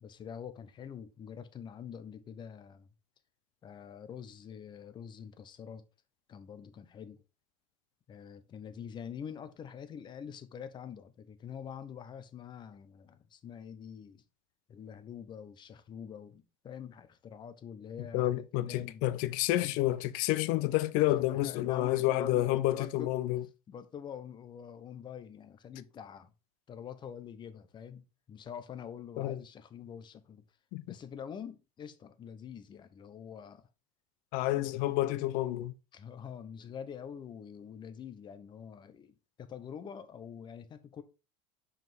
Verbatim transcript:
بس ده هو كان حلو. جربت من عنده قبل كده آه، رز رز مكسرات، كان برضو كان حلو. آه، كان لذيذ يعني. دي من اكتر الحاجات اللي اقل السكريات عنده على فكره. كان هو بقى عنده بقى حاجه اسمها اسمها ايه دي، المهلوبه والشخلوبه و- فاهم، اختراعات، واللي هي ما حاجات ما اللي هي. بتك... ما بتكسفش ما بتكسفش وانت داخل كده قدام الناس تقول لهم لا انا عايز واحده ب- هوبا تيتو بطلب مامبو. بطلبها أون- اونلاين يعني. خلي بتاع طلبات هو اللي يجيبها، فاهم، مش هقف انا اقول له عايز الشخلوبه والشخلوبه. بس في العموم قشطه لذيذ يعني، اللي هو عايز هوبا تيتو مامبو. اه مش غالي قوي و- ولذيذ يعني. هو كتجربه، او يعني تاكل